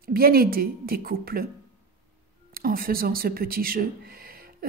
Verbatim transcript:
bien aider des couples en faisant ce petit jeu